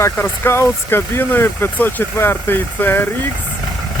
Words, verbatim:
Трактор Скаут з кабіною, п'ятсот четвертий це ар ікс.